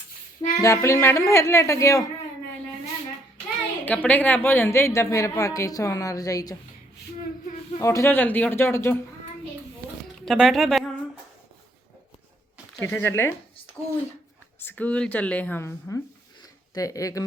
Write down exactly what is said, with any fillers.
ਜਪਲੀ madam ਫਿਰ late ਗਏ ਹੋ ਕੱਪੜੇ ਖਰਾਬ ਹੋ ਜਾਂਦੇ ਇਦਾਂ ਫਿਰ ਪਾ ਕੇ ਸੌਣਾ ਰਜਾਈ ਚ ਉੱਠ ਜਾਓ ਜਲਦੀ ਉੱਠ ਜਾਓ ਉੱਠ ਜਾਓ ਤਾਂ ਬੈਠੋ ਬੈਠ ਕਿੱਥੇ ਚੱਲੇ ਸਕੂਲ ਸਕੂਲ ਚੱਲੇ ਹਮ ਹਮ ਤੇ ਇੱਕ